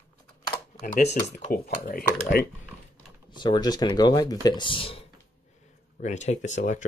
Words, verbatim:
And this is the cool part right here, right? So we're just going to go like this. We're going to take this electrode